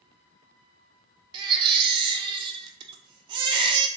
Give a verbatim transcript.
(no speech)